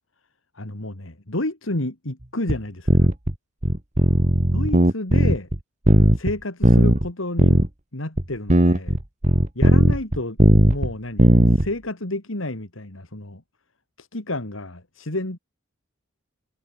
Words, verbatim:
あのもうね、ドイツに行くじゃないですか。ドイツで生活することになってるので、やらないともう何、生活できないみたいな、その危機感が自然